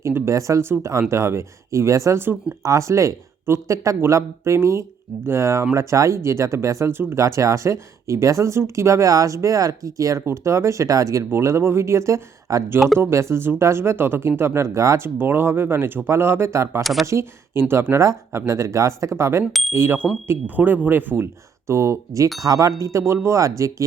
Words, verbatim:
কিন্তু basal sweet আনতে হবে। এই ব্যাসাল স্যুট আসলে প্রত্যেকটা গোলাপ প্রেমী আমরা চাই যে যাতে ব্যাসাল স্যুট গাছে আসে। এই ব্যাসাল স্যুট কীভাবে আসবে আর কি কেয়ার করতে হবে সেটা আজকের বলে দেবো ভিডিওতে। আর যত ব্যাসাল স্যুট আসবে তত কিন্তু আপনার গাছ বড় হবে, মানে ঝোপালো হবে। তার পাশাপাশি কিন্তু আপনারা আপনাদের গাছ থেকে পাবেন এই রকম ঠিক ভরে ভরে ফুল। তো যে খাবার দিতে বলবো আর যে